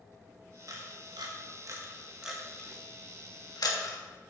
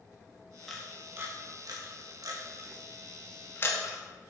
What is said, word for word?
(no speech)